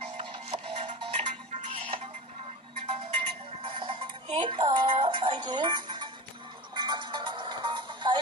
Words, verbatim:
He, uh, I do.